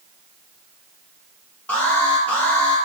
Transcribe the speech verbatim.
(no speech)